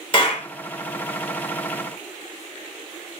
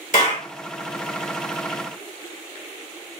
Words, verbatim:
(no speech)